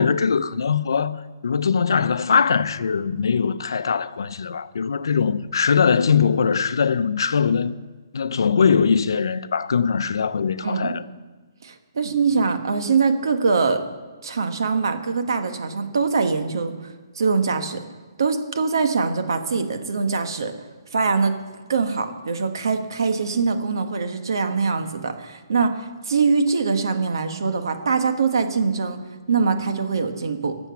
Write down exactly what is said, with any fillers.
觉得这个可能和比如说自动驾驶的发展是没有太大的关系的吧。比如说这种时代的进步或者时代这种车轮的，那总会有一些人对吧，跟不上时代会被淘汰的。但是你想，呃，现在各个厂商吧，各个大的厂商都在研究自动驾驶，都都在想着把自己的自动驾驶发扬的更好，比如说开开一些新的功能，或者是这样那样子的。那基于这个上面来说的话，大家都在竞争，那么它就会有进步。